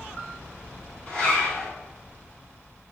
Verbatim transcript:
(no speech)